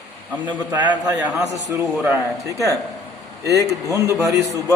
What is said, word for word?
हमने बताया था यहाँ से शुरू हो रहा है, ठीक है। एक धुंध भरी सुबह